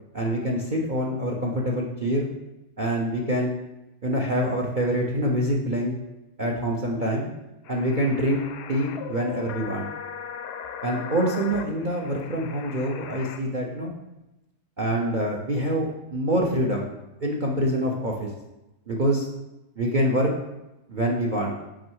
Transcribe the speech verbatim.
and we can sit on our comfortable chair, and we can you know have our favorite you know music playing at home sometime, and we can drink tea whenever we want. And also, you know in the work from home job, I see that, you know and uh, we have more freedom in comparison of office, because we can work when we want,